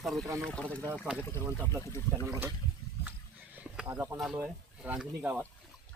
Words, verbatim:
तर मित्रांनो, परत एकदा स्वागत आहे सर्वांचं आपल्या यूट्यूब चॅनलमध्ये. आज आपण आलो आहे रांजणी गावात.